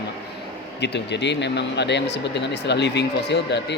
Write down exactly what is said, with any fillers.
gitu. Jadi memang ada yang disebut dengan istilah living fossil, berarti